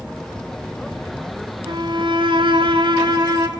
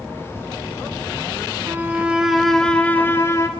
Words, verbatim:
(no speech)